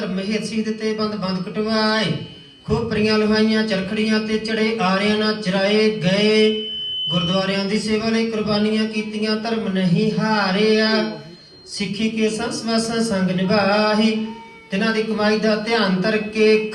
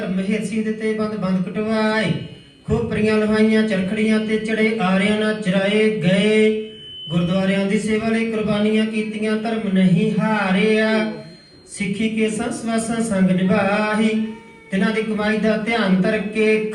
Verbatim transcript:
ਮਹਿਰਸੀ ਦਿੱਤੇ ਬੰਦ ਬੰਦ ਕਟਵਾਏ, ਖੋਪਰੀਆਂ ਲਹਾਈਆਂ ਚਰਖੜੀਆਂ ਤੇ ਚੜੇ ਆਰਿਆਂ ਨਾਲ ਚਰਾਏ ਗਏ। ਗੁਰਦੁਆਰਿਆਂ ਦੀ ਸੇਵਾ ਲਈ ਕੁਰਬਾਨੀਆਂ ਕੀਤੀਆਂ, ਧਰਮ ਨਹੀਂ ਹਾਰਿਆ। ਸਿੱਖੀ ਕੇ ਸੰਸਵਾਸਾਂ ਸੰਗ ਨਿਭਾਹੀ, ਤਿਨਾਂ ਦੀ ਕਮਾਈ ਦਾ ਧਿਆਨ ਧਰ ਕੇ